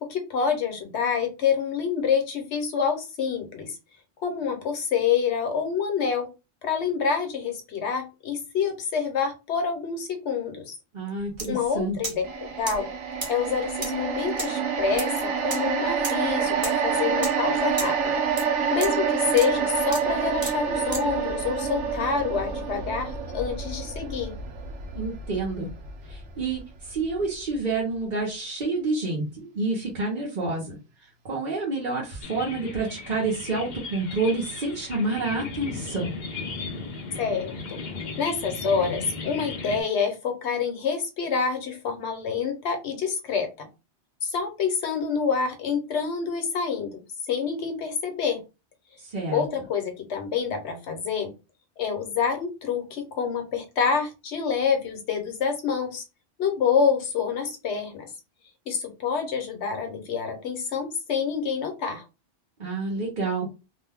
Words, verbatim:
O que pode ajudar é ter um lembrete visual simples, como uma pulseira ou um anel, para lembrar de respirar e se observar por alguns segundos. Ah, Uma outra interessante. ideia legal é usar esses momentos de pressa como um aviso para fazer uma pausa rápida, mesmo que seja só para relaxar os ombros ou soltar o ar devagar antes de seguir. Entendo. E se eu estiver num lugar cheio de gente e ficar nervosa, qual é a melhor forma de praticar esse autocontrole sem chamar a atenção? Certo. Nessas horas, uma ideia é focar em respirar de forma lenta e discreta, só pensando no ar entrando e saindo, sem ninguém perceber. Outra Certo. coisa que também dá para fazer é usar um truque como apertar de leve os dedos das mãos, no bolso ou nas pernas. Isso pode ajudar a aliviar a tensão sem ninguém notar. Ah, legal.